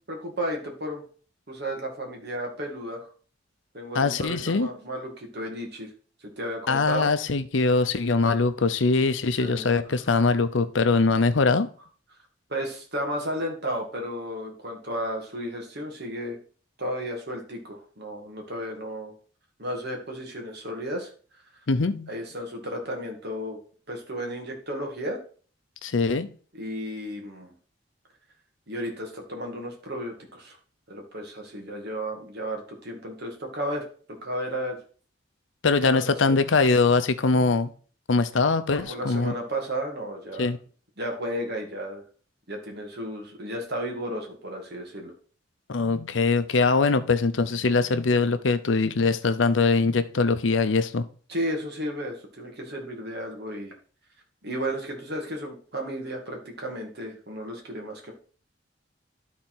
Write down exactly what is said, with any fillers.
Preocupadito por, tú sabes, la familia peluda. Tengo ahí Ah, un sí, perrito sí. ma- maluquito de Lichis. ¿Se te había Ah, contado? siguió, siguió maluco. Sí, sí, sí, Sí. yo sabía que estaba maluco, pero no ha mejorado. Pues está más alentado, pero en cuanto a su digestión sigue todavía sueltico. No, no todavía no, no hace posiciones sólidas. Ujú. Ahí está en su tratamiento. Pues estuve en inyectología Sí. y, y ahorita está tomando unos probióticos. Pero pues así ya lleva, lleva harto tiempo. Entonces toca ver, toca ver a ver Pero qué ya no va está tan pasando. decaído así como, como estaba, Como pues, la como, semana pasada, no, ya, sí. ya juega y ya, ya tiene sus, ya está vigoroso, por así decirlo. Ok, ok, ah, bueno, pues entonces sí le ha servido lo que tú di- le estás dando de inyectología y esto. Sí, eso sirve, eso tiene que servir de algo y, y bueno, es que tú sabes que son familia prácticamente, uno los quiere más que